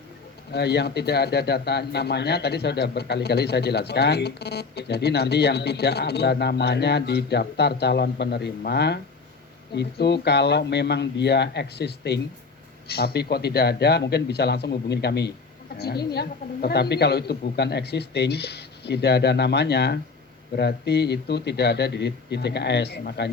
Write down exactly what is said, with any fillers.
uh, yang tidak ada data namanya tadi saya sudah berkali-kali saya jelaskan. Jadi nanti yang tidak ada namanya di daftar calon penerima itu kalau memang dia existing tapi kok tidak ada, mungkin bisa langsung hubungin kami. Ya. Tetapi kalau itu bukan existing, tidak ada namanya, berarti itu tidak ada di, di T K S. Makanya